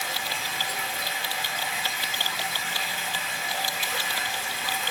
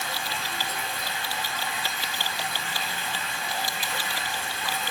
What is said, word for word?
(no speech)